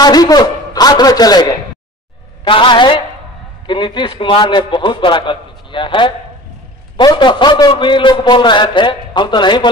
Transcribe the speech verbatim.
आदि को हाथ में चले गए। कहा है कि नीतीश कुमार ने बहुत बड़ा गलती किया है। बहुत सौ दो लोग बोल रहे थे, हम तो नहीं बोल